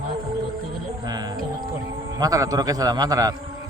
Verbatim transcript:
মাথাটা ধরতে গেলে হ্যাঁ কেমন করে মাথাটা তোর কাছে মাথাটা